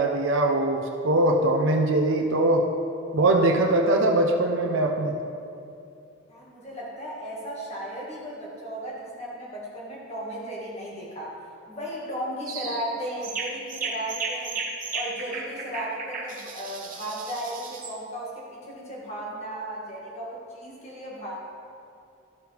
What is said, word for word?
दिया वो उसको टॉम एंड जेरी तो बहुत देखा करता था बचपन में मैं अपने। यार मुझे लगता है ऐसा शायद ही कोई बच्चा होगा जिसने अपने बचपन में टॉम एंड जेरी नहीं देखा। वही टॉम की शरारतें, जेरी की शरारतें, और जेरी की शरारत पे वो अ, भागता है तो फिर टॉम का उसके पीछे पीछे भागना, जेरी का वो चीज के लिए भाग